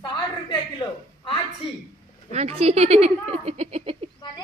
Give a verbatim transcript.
साठ रुपया किलो आछी आछी